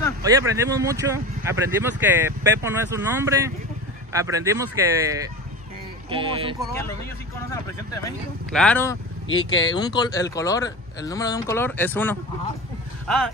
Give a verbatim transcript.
Hoy aprendimos mucho, aprendimos que Pepo no es un nombre, aprendimos que... que, es un color? Que los niños sí conocen al presidente de México. Claro, y que un col el color, el número de un color es uno. Ajá. Ah,